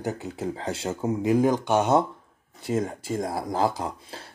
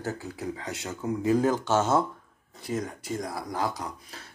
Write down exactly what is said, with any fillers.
داك الكلب حاشاكم اللي لقاها تيلعقها.